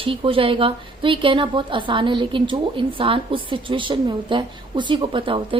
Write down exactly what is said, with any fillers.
ठीक हो जाएगा। तो ये कहना बहुत आसान है, लेकिन जो इंसान उस सिचुएशन में होता है उसी को पता होता है